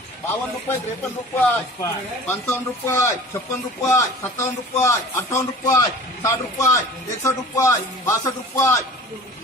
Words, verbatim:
बावन्न रुपये, त्रेपन्न रुपये, पंचावन्न रुपये, छप्पन रुपये, सत्तावन्न रुपये, अट्ठावन रुपये, साठ रुपये, एकसठ रुपये, बासठ रुपये।